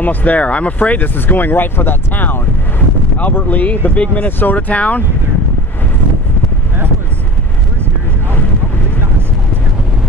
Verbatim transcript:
Almost there. I'm afraid this is going right for that town. Albert Lea, the big Minnesota town.